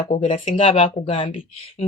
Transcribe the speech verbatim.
Akwogera singa aba akugambye